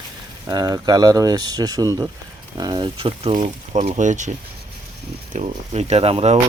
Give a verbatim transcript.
কালারও এসছে সুন্দর, ছোট্ট ফল হয়েছে। তো এটার আমরাও